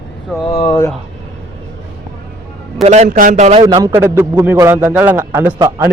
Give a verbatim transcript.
so ಇದೆಲ್ಲ ಏನು ಕಾಣ್ತಾವಲ್ಲ ನಮ್ಮ ಕಡೆದ್ದು ಭೂಮಿಗಳು ಅಂತಂದೇಳಿ ನಂಗೆ ಅನಿಸ್ತಾ